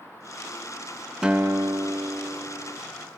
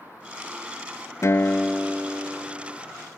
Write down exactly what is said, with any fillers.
(no speech)